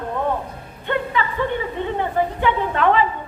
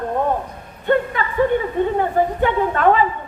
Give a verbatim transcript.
어, 철딱 소리를 들으면서 이 자리에 나와 있는